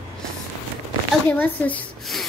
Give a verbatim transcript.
Okay, let's just